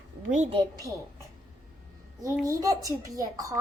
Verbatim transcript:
We did pink. You need it to be a car.